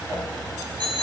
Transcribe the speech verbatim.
(no speech)